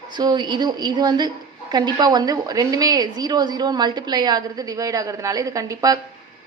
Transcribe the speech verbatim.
so இது இது வந்து கண்டிப்பாக வந்து ரெண்டுமே ஜீரோ ஜீரோ மல்டிப்ளை ஆகிறது டிவைட் ஆகிறதுனால இது கண்டிப்பாக